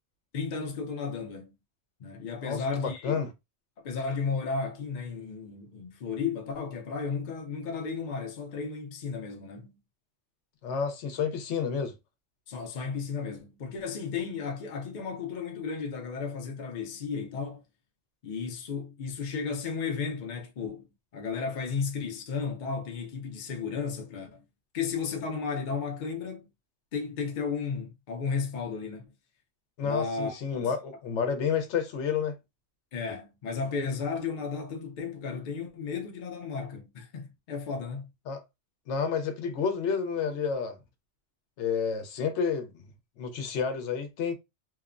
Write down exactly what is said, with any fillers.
trinta anos que eu tô nadando, é. Né? E Nossa, que apesar de, bacana. apesar de morar aqui, né, em, em Floripa, tal, que é praia, eu nunca, nunca nadei no mar, é só treino em piscina mesmo, né? Ah, sim, só em piscina mesmo. Só, só em piscina mesmo. Porque assim, tem, aqui, aqui tem uma cultura muito grande da galera fazer travessia e tal. E isso, isso chega a ser um evento, né? Tipo, a galera faz inscrição, tal, tem equipe de segurança para. Porque se você tá no mar e dá uma cãibra, tem, tem que ter algum, algum respaldo ali, né? Não, sim, Mas, sim. O mar, o mar é bem mais traiçoeiro, né? é, mas apesar de eu nadar há tanto tempo, cara, eu tenho medo de nadar no mar, cara. É foda, né? Ah, não, mas é perigoso mesmo, né? Ali, ah, é, sempre noticiários aí tem.